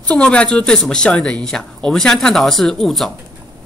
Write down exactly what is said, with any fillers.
纵坐标就是对什么效应的影响。我们现在探讨的是物种。